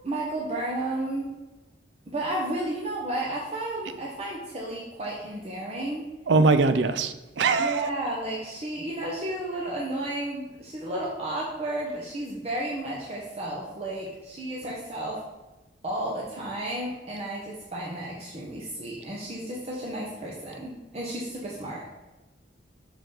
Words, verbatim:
Michael Burnham. But I really, you know what? I find I find Tilly quite endearing. Oh my God, yes. Yeah, like she, you know, she's a little annoying. She's a little awkward, but she's very much herself. Like she is herself all the time, and I just find that extremely sweet. And she's just such a nice person, and she's super smart.